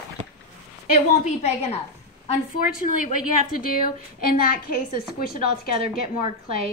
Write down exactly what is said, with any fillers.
it won't be big enough. Unfortunately, what you have to do in that case is squish it all together, get more clay,